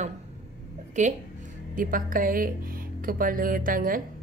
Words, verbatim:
Okey, dipakai kepala tangan